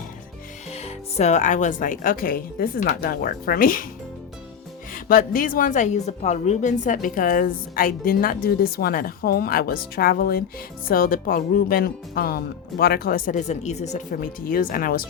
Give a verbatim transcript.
So I was like, okay, this is not gonna work for me. But these ones I used the Paul Rubin set because I did not do this one at home. I was traveling, so the Paul Rubin um, watercolor set is an easy set for me to use, and I was